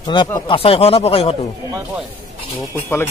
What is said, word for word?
Kasaykho na po kayo to. Puspalik